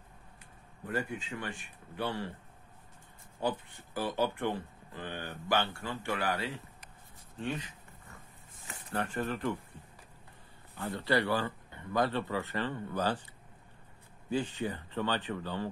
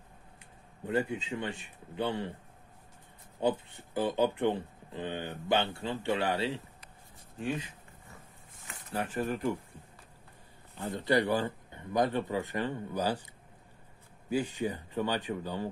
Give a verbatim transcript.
bo lepiej trzymać w domu ob, obcą e, banknot, dolary, niż nasze złotówki. A do tego bardzo proszę Was, wieźcie co macie w domu,